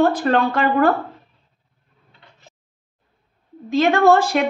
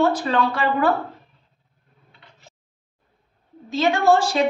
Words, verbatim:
চামচ লঙ্কার গুঁড়ো, দিয়ে দেবো সেদ্ধ